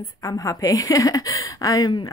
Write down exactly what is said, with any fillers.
I'm happy. I'm